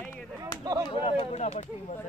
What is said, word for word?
है